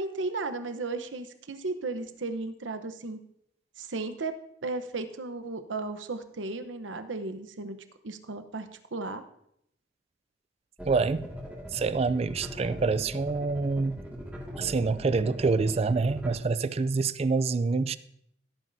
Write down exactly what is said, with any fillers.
Tem nada, mas eu achei esquisito eles terem entrado assim, sem ter é, feito uh, o sorteio nem nada, e eles sendo de escola particular. Uai, sei lá, meio estranho. Parece um. Assim, não querendo teorizar, né? Mas parece aqueles esquemazinhos de